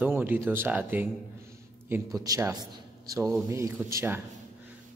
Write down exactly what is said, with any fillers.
tungo dito sa ating input shaft. So umiikot siya.